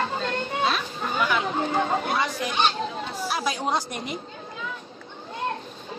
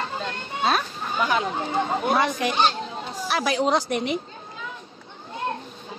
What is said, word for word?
Ha? Mahal. Mahal kay. Ah, by oras din eh.